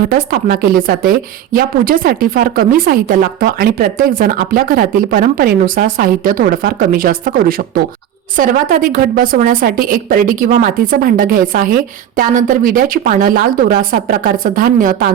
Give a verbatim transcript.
घटस्थापना केली जाते। या पूजेसाठी फार कमी साहित्य लागतं आणि प्रत्येक जण आपल्या घरातील परंपरेनुसार साहित्य थोडंफार कमी जास्त करू शकतो। सर्वात आधी घट बसवण्यासाठी एक परडी किंवा मातीचं भांडं घ्यायचं आहे। त्यानंतर विड्याची पानं, लाल दोरा, सात प्रकारचं धान्य,